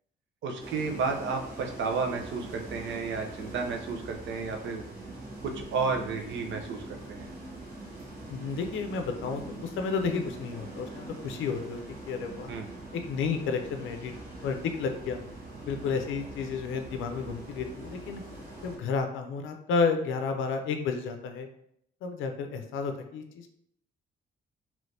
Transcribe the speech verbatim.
उसके बाद आप पछतावा महसूस करते हैं या चिंता महसूस करते हैं या फिर कुछ और ही महसूस करते हैं? देखिए, मैं बताऊँ तो उस समय तो देखिए कुछ नहीं होता, उस टाइम तो खुशी होती थी कि अरे वाह! हुँ, एक नई करेक्शन में एडिट और टिक लग गया। बिल्कुल ऐसी चीज़ें जो है दिमाग में घूमती रहती हैं। लेकिन जब घर आता हूँ, रात का ग्यारह बारह एक बज जाता है, तब जाकर एहसास होता है कि ये चीज़